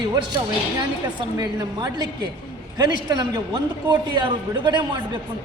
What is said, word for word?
ಈ ವರ್ಷ ವೈಜ್ಞಾನಿಕ ಸಮ್ಮೇಳನ ಮಾಡಲಿಕ್ಕೆ ಕನಿಷ್ಠ ನಮಗೆ ಒಂದು ಕೋಟಿ ಯಾರು ಬಿಡುಗಡೆ ಮಾಡಬೇಕು ಅಂತ